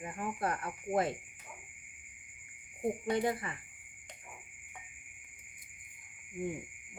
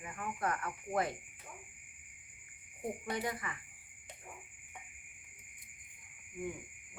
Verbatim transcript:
แล้วเขาก็เอากล้วยคลุกเลยเด้อค่ะนี่ใบ